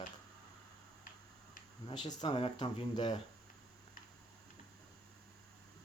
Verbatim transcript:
No ja się zastanawiam, jak tą windę